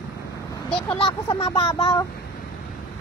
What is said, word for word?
Dito lang ako sa mababaw.